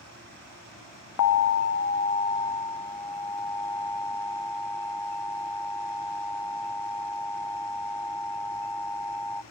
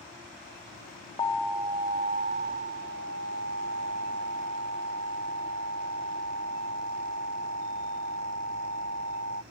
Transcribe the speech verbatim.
(no speech)